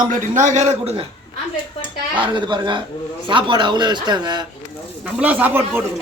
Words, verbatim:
Omelette என்ன கேர கொடுங்க பாருங்க பாருங்க சாப்பாடு அவங்களே வச்சுட்டாங்க நம்மளாம் சாப்பாடு போட்டுக்கணும்.